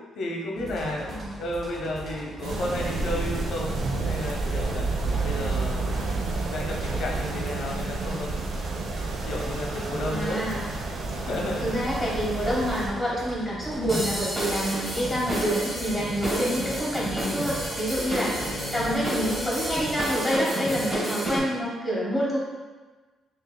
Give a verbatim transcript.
Thì không biết là ờ, bây giờ thì có con hay đi chơi với không? Hay là kiểu là bây giờ đang gặp tình cảnh như thế nào nên không kiểu như là mùa đông nữa? Thực ra tại vì mùa đông mà nó gọi cho mình cảm xúc buồn là bởi vì là mình đi ra ngoài đường mình lại nhớ đến những cái khung cảnh ngày xưa. Ví dụ như là dạo gần đây thì mình vẫn nghe đi ra mùa Tây lắm. Đây là một cái thói quen nó kiểu là muôn thuở